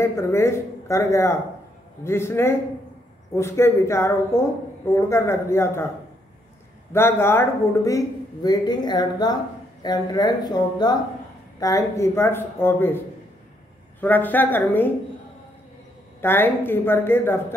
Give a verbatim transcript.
प्रवेश कर गया, जिसने उसके विचारों को तोड़कर रख दिया था। The guard would be waiting at the entrance of the time keepers office. सुरक्षाकर्मी टाइम कीपर के दफ्तर